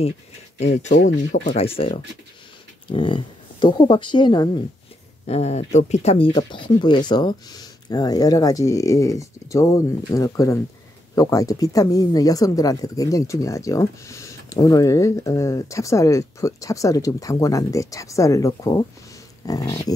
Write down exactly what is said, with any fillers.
예, 좋은 효과가 있어요. 예, 또 호박씨에는 어, 또 비타민 E가 풍부해서 어, 여러가지 예, 좋은 어, 그런 효과가 있죠. 비타민은 여성들한테도 굉장히 중요하죠. 오늘 어, 찹쌀, 찹쌀을 좀 담궈놨는데 찹쌀을 넣고 어,